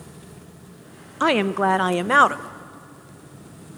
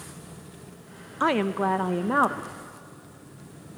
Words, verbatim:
I am glad I am out of it.